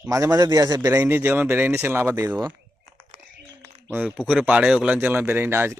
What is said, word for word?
মাঝে মাঝে দিয়ে আসে বেরাইনি, যেগুলো বেরাইনি সেগুলো আবার দিয়ে দেবো। ওই পুকুরে পাড়ে ওগুলো যেগুলো বেরাইনি আজ